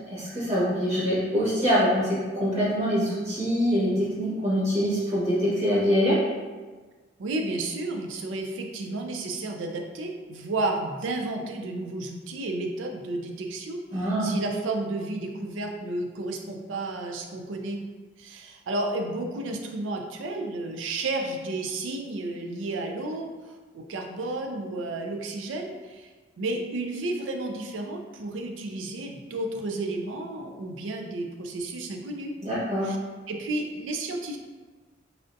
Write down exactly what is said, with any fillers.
Est-ce que ça obligerait aussi à repenser complètement les outils et les techniques qu'on utilise pour détecter la vie ailleurs? Oui, bien sûr, il serait effectivement nécessaire d'adapter, voire d'inventer de nouveaux outils et méthodes de détection si Ah, la forme de vie découverte ne correspond pas à ce qu'on connaît. Alors, et beaucoup d'instruments actuels euh, cherchent des signes euh, liés à l'eau, au carbone ou à l'oxygène, mais une vie vraiment différente pourrait utiliser d'autres éléments ou bien des processus inconnus. d'accord. Et puis, les scientifiques